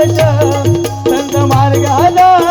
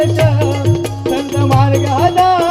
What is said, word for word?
(no speech)